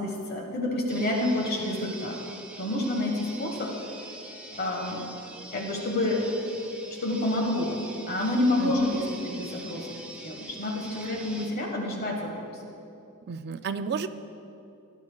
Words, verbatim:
То есть ты, допустим, реально хочешь результат, то нужно найти способ, а, как бы, чтобы, чтобы помогло. А оно не поможет, если ты без запроса это делаешь. Надо с человеком быть рядом и ждать запроса. Мгм. А не может